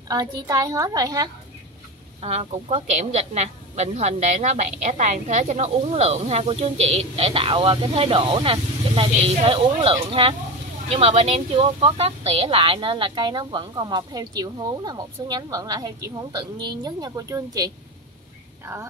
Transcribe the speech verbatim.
Ờ, chia tay hết rồi ha. À, cũng có kẽm gịch nè, bình hình để nó bẻ tàn thế cho nó uốn lượn ha cô chú anh chị, để tạo cái thế đổ nè, trên đây thì thế uốn lượn ha. Nhưng mà bên em chưa có cắt tỉa lại nên là cây nó vẫn còn mọc theo chiều hướng, là một số nhánh vẫn là theo chiều hướng tự nhiên nhất nha cô chú anh chị. Đó.